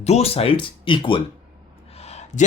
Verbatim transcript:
दो sides equal.